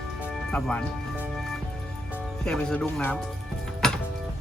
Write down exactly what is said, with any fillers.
ตับหวานแค่ไปสะดุ้งน้ำ